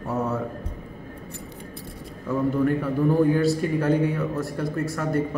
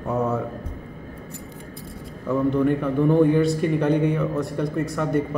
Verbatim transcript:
और अब हम दोनों का दोनों ईयर्स की निकाली गई ऑसिकल्स को एक साथ देख पा